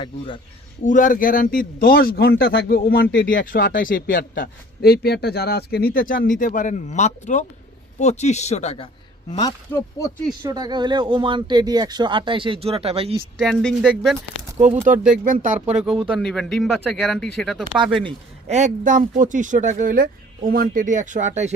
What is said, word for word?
উড়ার guarantee দশ ঘন্টা থাকবে। ওমান টেডি একশো আঠাইশ এই পেয়ারটা এই পেয়ারটা যারা আজকে নিতে চান নিতে পারেন মাত্র পঁচিশশো টাকা। মাত্র পঁচিশশো টাকা হলে ওমান টেডি একশো আঠাইশ এই জোড়াটা ভাই স্ট্যান্ডিং দেখবেন, কবুতর দেখবেন, তারপরে কবুতর নেবেন। ডিম বাচ্চা গ্যারান্টি সেটা তো পাবেনই। একদম পঁচিশশো টাকা হলে ওমান টেডি একশো আঠাইশ